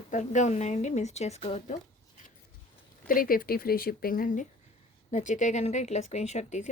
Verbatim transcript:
సూపర్గా ఉన్నాయండి, మిస్ చేసుకోవద్దు. త్రీ ఫిఫ్టీ ఫ్రీ షిప్పింగ్ అండి. నచ్చితే కనుక ఇట్లా స్క్రీన్ షాట్ తీసి